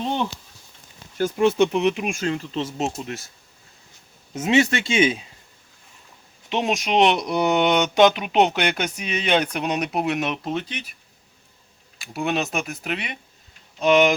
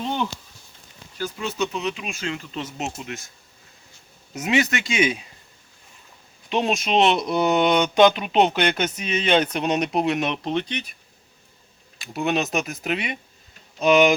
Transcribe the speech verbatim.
Зараз просто повитрушуємо тут збоку десь. Зміст який? В тому, що е, та трутовка, яка сіє яйця, вона не повинна полетіти. Повинна остатись в траві. А